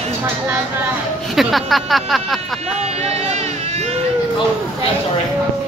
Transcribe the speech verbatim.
I'm sorry.